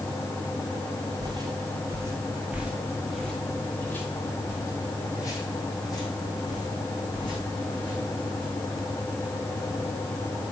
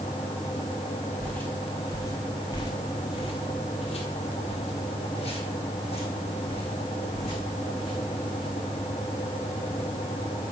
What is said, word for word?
(no speech)